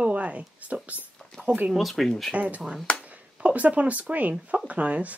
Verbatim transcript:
Go away. Stop hogging airtime. Pops up on a screen. Fuck knows.